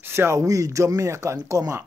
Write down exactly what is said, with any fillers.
Say we Jamaican come up.